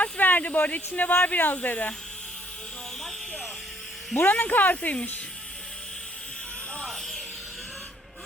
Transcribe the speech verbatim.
Kart verdi bu arada. İçinde var biraz dedi. Buranın kartıymış.